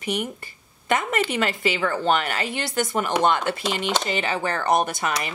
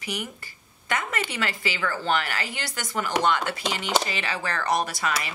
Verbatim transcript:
pink. That might be my favorite one. I use this one a lot, the Peony shade I wear all the time.